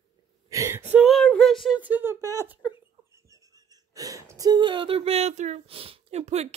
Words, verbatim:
So I rush into the bathroom, to the other bathroom, and put